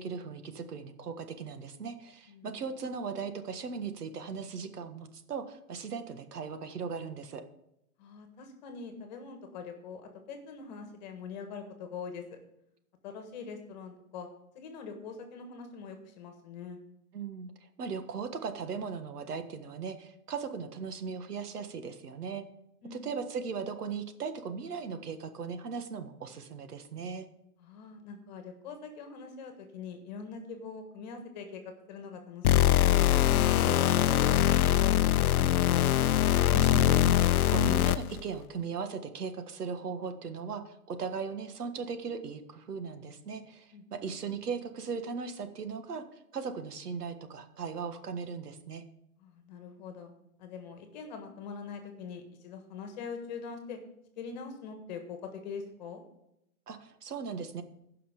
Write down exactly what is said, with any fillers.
できる雰囲気作りに効果的なんですね。まあ、共通の話題とか趣味について話す時間を持つと、まあ、自然とね、会話が広がるんです。ああ、確かに食べ物とか旅行、あとペットの話で盛り上がることが多いです。新しいレストランとか、次の旅行先の話もよくしますね。うん、まあ、旅行とか食べ物の話題っていうのはね、家族の楽しみを増やしやすいですよね。うん。例えば次はどこに行きたいってこう未来の計画をね、話すのもおすすめですね。ああ、なんか旅行先を話し合うときにいろんな希望を組み合わせて計画するのが楽しいです。こうみんなの意見を組み合わせて計画する方法っていうのは、お互いをね、尊重できるいい工夫なんですね。まあ、一緒に計画する楽しさっていうのが、家族の信頼とか会話を深めるんですね。ああ、なるほど。あ、でも意見がまとまらないときに一度話し合いを中断して仕切り直すのって効果的ですか？あ、そうなんですね。